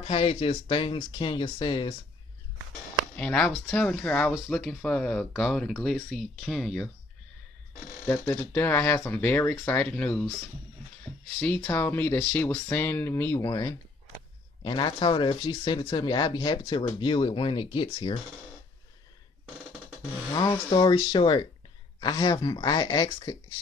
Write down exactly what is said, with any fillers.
pages, things Kenya says. And I was telling her I was looking for a golden glitzy Kenya. Da, da, da, da, I had some very exciting news. She told me that she was sending me one. And I told her if she sent it to me, I'd be happy to review it when it gets here. Long story short, I have I asked